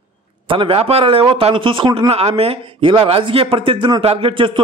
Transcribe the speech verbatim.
తన వ్యాపారాలేవో తాను చూసుకుంటున్న ఆమె ఇలా రాజకీయ ప్రత్యర్థులను టార్గెట్ చేస్తూ